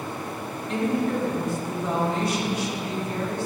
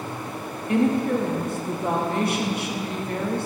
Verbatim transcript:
In appearance, the Dalmatian should be very